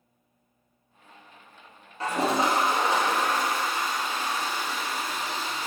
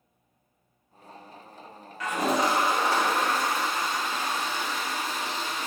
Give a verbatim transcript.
(no speech)